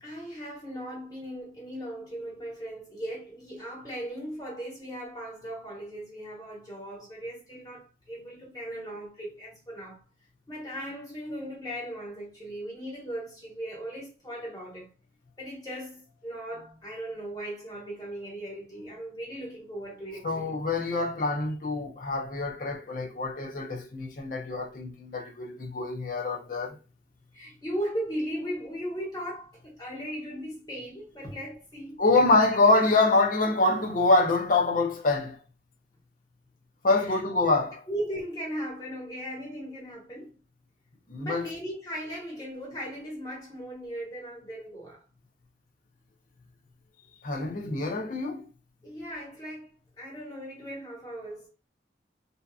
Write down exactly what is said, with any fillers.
I have not been in any long term with my friends yet. We are planning for this. We have passed our colleges, we have our jobs, but we are still not able to plan a long trip as for now. But I am soon going to plan once actually. We need a girls' trip. We have always thought about it, but it's just not. I don't know why it's not becoming a reality. I'm really looking forward to it So, actually. where you are planning to have your trip, like what is the destination that you are thinking that you will be going here or there? You won't believe we we, we thought earlier it would be Spain, but let's see. Oh Maybe my God, you are not even gone to Goa. Don't talk about Spain. First, go to Goa. anything can happen. Okay, anything can happen. But But maybe Thailand we can go. Thailand is much more near than us than Goa. Thailand is nearer to you. Yeah, it's like I don't know, maybe two and a half hours.